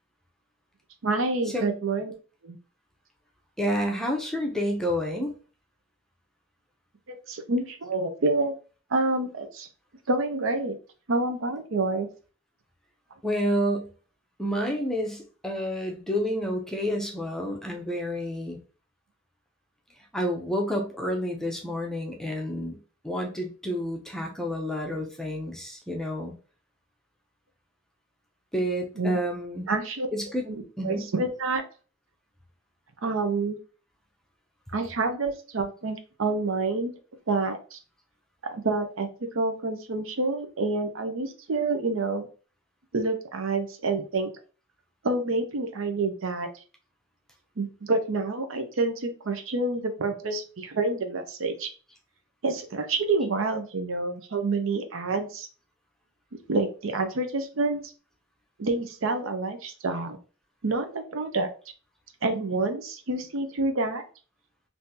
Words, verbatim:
Hi, So, good morning. yeah, how's your day going? It's usually good. Um, it's going great. How about yours? Well, mine is uh, doing okay as well. I'm very, I woke up early this morning and wanted to tackle a lot of things, you know, but Mm. um, Actually, it's good. I'm Mhm. first with that. Um, I have this topic on mind that about ethical consumption, and I used to, you know, look ads and think, oh, maybe I need that. But now I tend to question the purpose behind the message. It's actually wild, you know, how many ads, like the advertisements, they sell a lifestyle, not a product. And once you see through that,